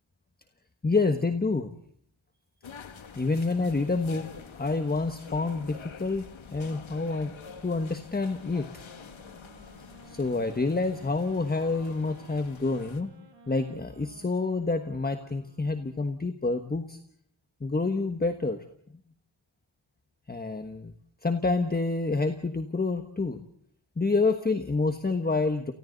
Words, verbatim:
Yes, they do. Even when I read a book I once found difficult and how to understand it, so I realized how, how much I have grown, you know. Like uh, it's so that my thinking had become deeper. Books grow you better, and sometimes they help you to grow too. Do you ever feel emotional while